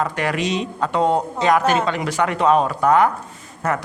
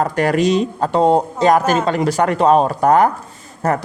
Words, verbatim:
arteri atau ya arteri paling besar itu aorta. Nah,